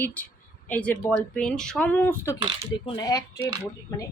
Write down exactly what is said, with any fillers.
এই যে ball pen সমস্ত কিছু দেখুন এক ট্রে ভর্তি, মানে